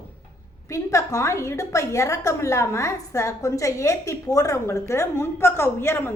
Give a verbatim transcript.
பின்பக்கம் இடுப்பை இறக்கம் இல்லாமல் ச கொஞ்சம் ஏற்றி போடுறவங்களுக்கு முன்பக்கம் உயரம்